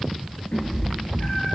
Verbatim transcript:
(no speech)